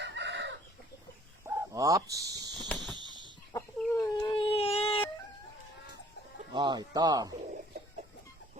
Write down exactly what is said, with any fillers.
Ops. Ah, ito.